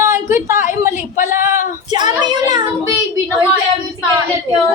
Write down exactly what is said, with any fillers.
Ay, kuy tayo, mali pala. Si ate yun na. Baby, nakaya yung tayo.